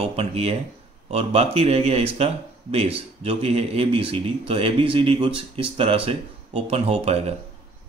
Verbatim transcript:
Open किया है और बाकी रह गया इसका बेस जो कि है ए बी सी डी। तो ए बी सी डी कुछ इस तरह से ओपन हो पाएगा।